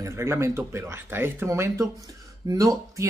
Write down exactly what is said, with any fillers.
en el reglamento, pero hasta este momento no tiene